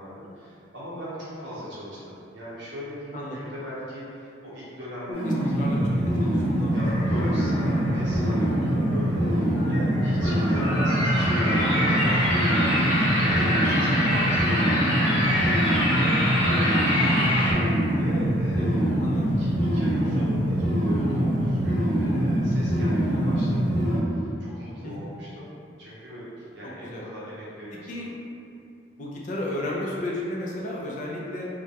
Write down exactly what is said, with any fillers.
Ama ben çok fazla çalıştım. Yani şöyle diyeyim, bir Anladım. günde belki o ilk dönemlerde Esnaflarla çok yakın. ya dört saat beş saat uyudum böyle. Yani hiç internetsiz, hiç uyuyamadım. Televizyonda Ve, eee, anladım ki iki ay uzun, eee, doğru düzgün, eee, ses gelmemeye başladığında çok mutlu olmuştum. Çünkü yani Çok e o güzel. kadar emek Peki, vermiştim. bu gitarı öğrenme sürecinde mesela özellikle